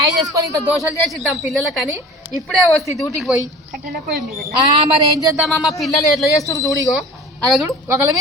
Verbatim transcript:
ఆయన చేసుకొని ఇంత దోషాలు చేసిద్దాం పిల్లలకని ఇప్పుడే వస్తుంది డ్యూటీకి పోయి మరి ఏం చేద్దామమ్మా పిల్లలు ఎట్లా చేస్తున్నారు చూడిగో అలా చూడు ఒకళ్ళ